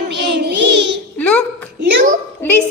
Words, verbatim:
Look. Look. Listen.